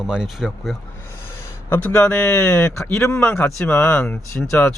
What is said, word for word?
많이 줄였고요. 아무튼 간에 이름만 같지만 진짜